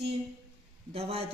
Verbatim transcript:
Давайте